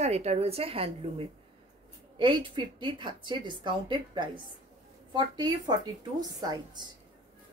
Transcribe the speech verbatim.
আর এটা রয়েছে হ্যান্ডলুমের। Eight fifty থাকছে discounted price. Forty forty two size.